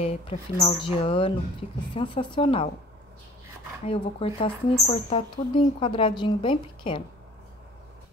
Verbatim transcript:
é, para final de ano, fica sensacional. Aí eu vou cortar assim e cortar tudo em quadradinho bem pequeno.